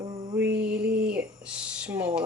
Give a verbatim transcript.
really small.